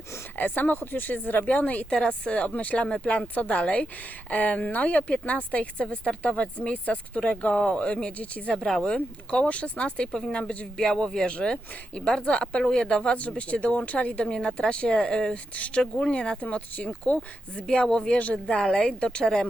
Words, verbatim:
Samochód już jest zrobiony i teraz obmyślamy plan, co dalej. No i o piętnastej chcę wystartować z miejsca, z którego mnie dzieci zabrały. Koło szesnastej powinnam być w Białowieży i bardzo apeluję do Was, żebyście dołączali do mnie na trasie, szczególnie na tym odcinku z Białowieży dalej do Czeremka.